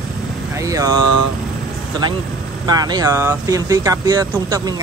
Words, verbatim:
cái uh, sân anh bà đấy uh, xê en xê cáp kia thông tắc bên